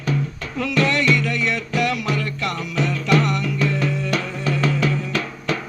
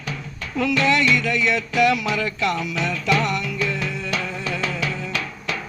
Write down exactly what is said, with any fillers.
உங்க இதயத்தை மறக்காம தாங்க.